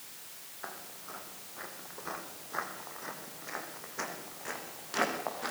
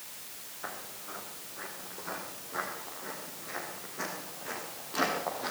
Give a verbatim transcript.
(no speech)